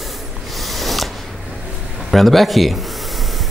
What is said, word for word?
Around the back here.